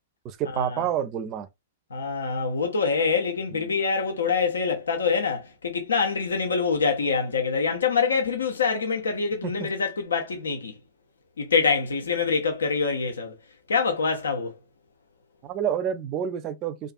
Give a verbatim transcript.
उसके पापा हाँ और बुलमा। हाँ, वो तो है लेकिन फिर भी यार वो थोड़ा ऐसे लगता तो है ना कि कितना अनरीजनेबल वो हो जाती है आमचा के साथ। आमचा मर गया फिर भी उससे आर्ग्यूमेंट कर रही है कि तुमने मेरे साथ कुछ बातचीत नहीं की इतने टाइम से, इसलिए मैं ब्रेकअप कर रही हूँ और ये सब। क्या बकवास था वो। हाँ मतलब, और बोल भी सकते हो कि